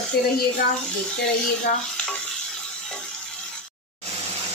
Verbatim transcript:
करते रहिएगा, देखते रहिएगा।